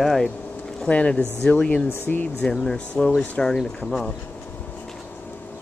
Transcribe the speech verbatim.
I planted a zillion seeds in. They're slowly starting to come up.